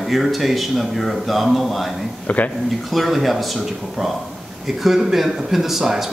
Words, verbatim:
irritation of your abdominal lining. Okay. You clearly have a surgical problem. It could have been appendicitis.